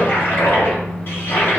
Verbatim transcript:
(no speech)